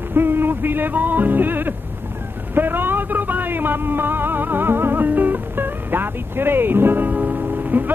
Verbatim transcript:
non vi le voci, però trovai mamma da piccerella.